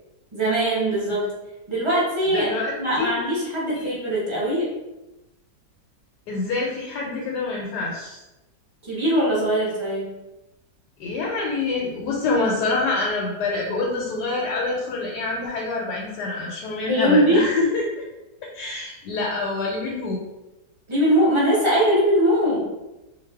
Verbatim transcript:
زمان بالضبط، دلوقتي لأ ما دلوقتي عنديش حد favorite أوي. ازاي في حد كده ما ينفعش؟ كبير والّا صغير طيب؟ يعني بصي، هو الصراحة أنا بل- بقول ده صغير أوي، أدخل ألاقيه عنده حاجة وأربعين سنة، أنا مش فاهمة ايه الهبل ده. الليمبي؟ لا، هو ليه من هو. ليه من هو؟ ما أنا لسه قايلة ليه من هو.